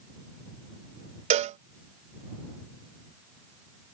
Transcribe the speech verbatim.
(no speech)